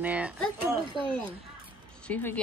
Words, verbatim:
nè. Chị phải